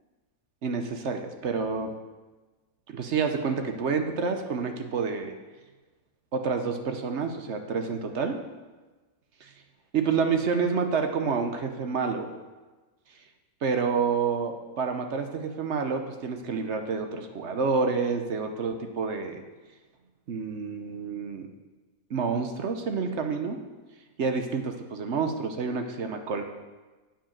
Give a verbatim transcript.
innecesarias, pero pues sí, haz de cuenta que tú entras con un equipo de otras dos personas, o sea, tres en total, y pues la misión es matar como a un jefe malo, pero para matar a este jefe malo, pues tienes que librarte de otros jugadores, de otro tipo de mm, monstruos en el camino, y hay distintos tipos de monstruos, hay una que se llama Col.